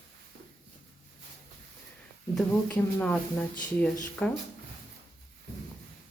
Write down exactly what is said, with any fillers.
Двокімнатна чешка.